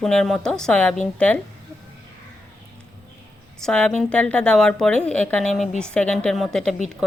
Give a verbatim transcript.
স্পুনের মতো সয়াবিন তেল। সয়াবিন তেলটা দেওয়ার পরে এখানে আমি বিশ সেকেন্ডের মতো এটা বিট